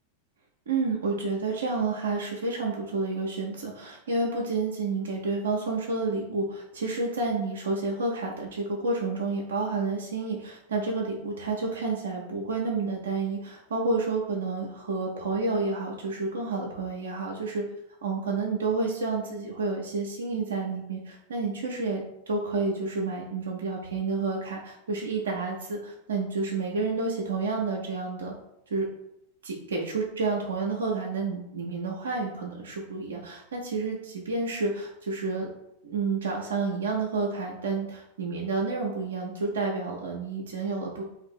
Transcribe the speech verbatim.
嗯，我觉得这样的话是非常不错的一个选择，因为不仅仅你给对方送出了礼物，其实在你手写贺卡的这个过程中也包含了心意，那这个礼物它就看起来不会那么的单一。包括说可能和朋友也好，就是更好的朋友也好，就是嗯，可能你都会希望自己会有一些心意在里面，那你确实也都可以就是买那种比较便宜的贺卡，就是一沓子，那你就是每个人都写同样的这样的，就是给给出这样同样的贺卡，那你里面的话语可能是不一样。那其实即便是就是嗯长相一样的贺卡，但里面的内容不一样，就代表了你已经有了不